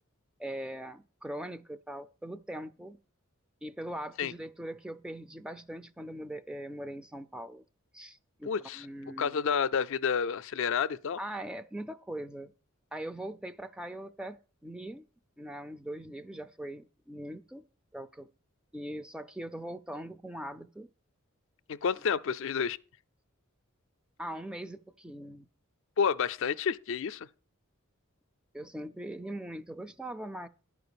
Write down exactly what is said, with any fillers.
é, crônica e tal, pelo tempo e pelo hábito de Sim. leitura que eu perdi bastante quando eu mudei- é, morei em São Paulo. Então, Putz, por causa da, da vida acelerada e tal. ah, é muita coisa. Aí eu voltei pra cá e eu até li, né, uns dois livros, já foi muito, é o que eu, e só que eu tô voltando com o hábito Em quanto tempo esses dois? há um mês e pouquinho. Pô, bastante? Que isso? Eu sempre li muito, eu gostava mais.